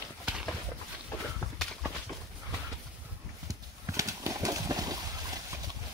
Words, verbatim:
(no speech)